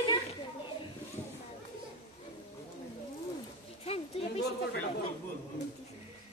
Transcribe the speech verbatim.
बोल बोल बेटा बोल बोल